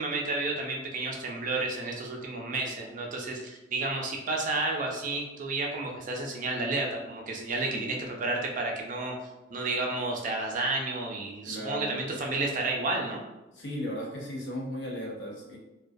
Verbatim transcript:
Últimamente ha habido también pequeños temblores en estos últimos meses, ¿no? Entonces, digamos, si pasa algo así, tú ya como que estás en señal de alerta, como que señal de que tienes que prepararte para que no, no digamos, te hagas daño y supongo que Claro. también tu familia estará igual, ¿no? Sí, la verdad es que sí, somos muy alertas.